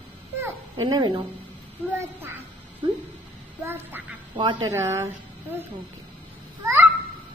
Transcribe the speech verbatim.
என்ன வேணும்? வாட்டரா? ஓகே.